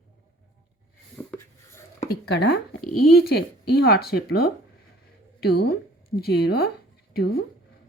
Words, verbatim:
ఇక్కడ ఈ షేప్ ఈ హార్ట్ షేప్లో టూ జీరో టూ